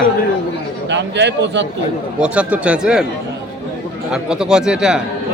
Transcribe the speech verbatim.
দাম যায় পঁচাত্তর পঁচাত্তর চাইছেন আর কত আছে এটা